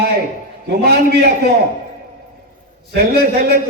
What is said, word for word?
जुमान भी आखो सेल्ले सेल्ले